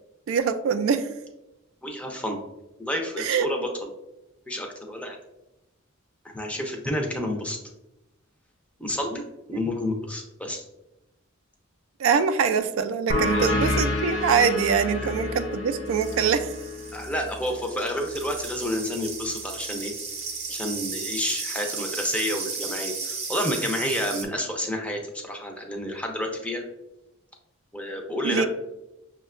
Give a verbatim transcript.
We have fun. وي هاف فن. لايف از اول اباوت فن، مفيش اكتر ولا حاجه. احنا عايشين في الدنيا اللي كان ننبسط، نصلي ونروح ننبسط بس. اهم حاجة الصلاة، لكن تتبسط فيها عادي يعني، انت ممكن تتبسط وممكن لا. لا هو في في اغلبيه الوقت لازم الانسان يتبسط علشان ايه؟ عشان يعيش حياته المدرسيه والجامعيه. والله من الجامعيه من اسوأ سنين حياتي بصراحه، لان لحد دلوقتي فيها وبقول لي ليه؟